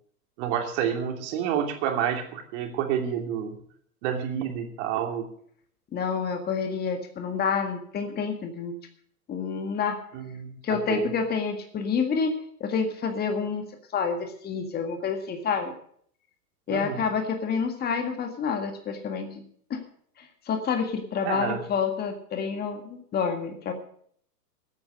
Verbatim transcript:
não gosta de sair muito assim, ou tipo, é mais porque correria do, da vida e tal? Não, eu correria, tipo, não dá, não tem tempo, então, tipo, não dá. Hum, que o tempo que eu tenho, tipo, livre, eu tenho que fazer algum, sei lá, exercício, alguma coisa assim, sabe? E uhum. acaba que eu também não saio, não faço nada, tipo, praticamente. Só sabe aquele trabalho, é. volta, treino, dorme. Tra...